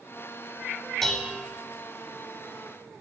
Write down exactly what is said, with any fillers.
(no speech)